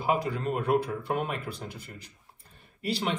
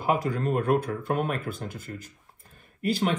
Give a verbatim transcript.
How to remove a rotor from a microcentrifuge. Each microcentrifuge